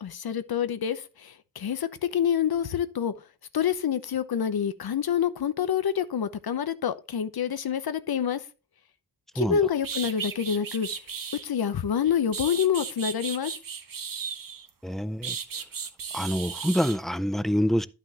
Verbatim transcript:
おっしゃる通りです。継続的に運動すると、ストレスに強くなり、感情のコントロール力も高まると研究で示されています。気そうなんだ。分が良くなるだけでなく、うつや不安の予防にもつながります。ええ。あの、普段あんまり運動し